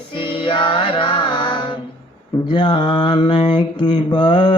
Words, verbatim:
Siya Ram. Janaki